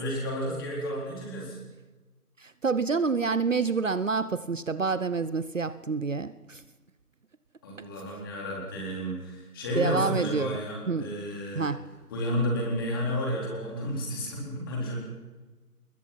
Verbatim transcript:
Geç kalırız, geri kalanını içeceğiz. Tabii canım, yani mecburen ne yapasın işte, badem ezmesi yaptın diye. Allah'ım yarabbim. Şey Devam ediyor. Ya, e, bu yanında benim meyhane var ya, çok ondan istesin.